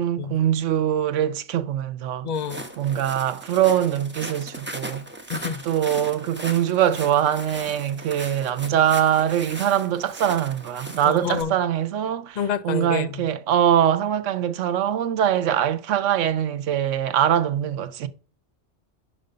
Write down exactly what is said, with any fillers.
공주를 지켜보면서 어. 뭔가 부러운 눈빛을 주고 또 그 공주가 좋아하는 그 남자를 이 사람도 짝사랑하는 거야. 나도 어어어. 짝사랑해서 뭔가 삼각관계. 이렇게 어 삼각관계처럼 혼자 이제 앓다가 얘는 이제 알아놓는 거지.